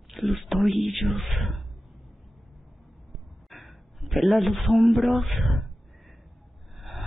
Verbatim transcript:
los tobillos, pela los hombros,